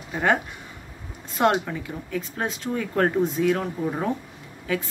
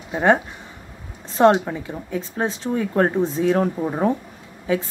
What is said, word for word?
Solve பண்ணிக்கிறோம். x plus two equal to zero போடுறோம். x